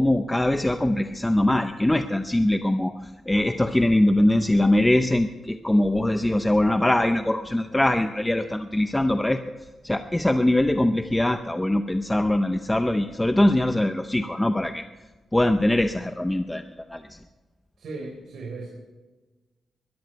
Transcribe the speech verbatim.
cómo cada vez se va complejizando más y que no es tan simple como eh, estos quieren independencia y la merecen, es como vos decís, o sea, bueno, no, pará, hay una corrupción detrás y en realidad lo están utilizando para esto. O sea, ese nivel de complejidad está bueno pensarlo, analizarlo y sobre todo enseñarlos a los hijos, ¿no? Para que puedan tener esas herramientas en el análisis. Sí, sí, es